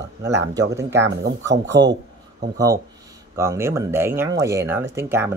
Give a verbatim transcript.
nó làm cho cái tiếng ca mình cũng không khô không khô. Còn nếu mình để ngắn qua về nó tiếng ca mình